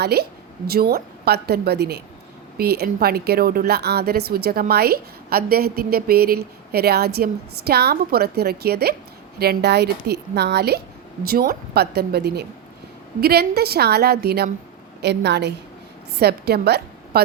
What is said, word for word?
നാല് ജൂൺ പത്തൊൻപതിന് P N പണിക്കരോടുള്ള ആദരസൂചകമായി അദ്ദേഹത്തിൻ്റെ പേരിൽ രാജ്യം സ്റ്റാമ്പ് പുറത്തിറക്കിയത് രണ്ടായിരത്തി നാല് ജൂൺ പത്തൊൻപതിന്. ഗ്രന്ഥശാല ദിനം എന്നാണ്? സെപ്റ്റംബർ